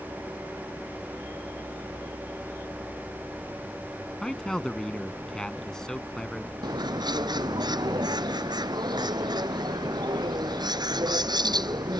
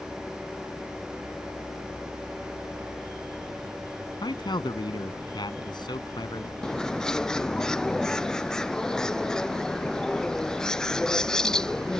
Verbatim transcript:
I tell the reader the cat is so clever.